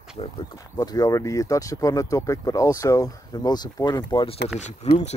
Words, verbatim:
what we already touched upon the topic, but also the most important part is that it's groomed